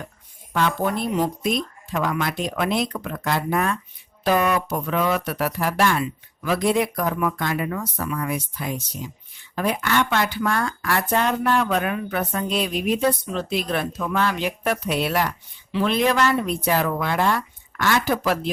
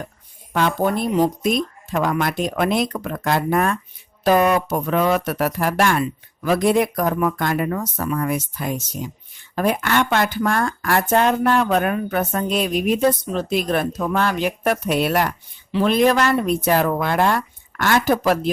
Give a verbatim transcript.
પાપોની મુક્તિ થવા માટે અનેક પ્રકારના તપ, વ્રત તથા દાન વગેરે કર્મકાંડનો સમાવેશ થાય છે. હવે આ પાઠમાં આચારના વર્ણન પ્રસંગે વિવિધ સ્મૃતિ ગ્રંથોમાં વ્યક્ત થયેલા મૂલ્યવાન વિચારોવાળા આઠ પદ્યો